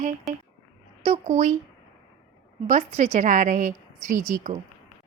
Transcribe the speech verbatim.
है तो कोई वस्त्र चढ़ा रहे श्री जी को।